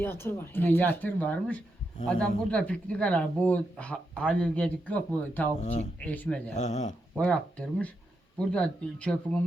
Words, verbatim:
Yatır var. Yani. Yatır varmış. Ha. Adam burada piknik arar. Bu Halil Gedik yok mu tavuk ha. Eşmede. Ha. O yaptırmış. Burada çöpünün